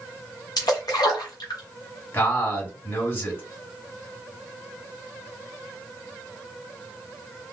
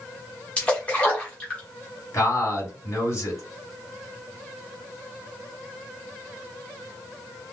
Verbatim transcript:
God knows it.